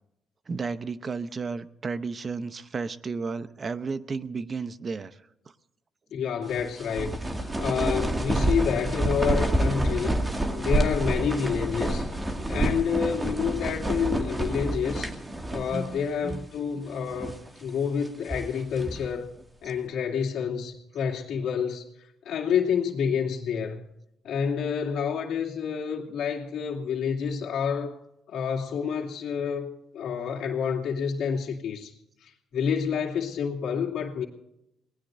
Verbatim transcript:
The agriculture, traditions, festival, everything begins there. Yeah, that's right. Uh, we see that in our country there are many villages, and uh, we know that in villages uh, they have to uh, go with agriculture and traditions, festivals, everything begins there. And uh, nowadays, uh, like uh, villages are uh, so much uh, uh, advantages than cities. Village life is simple but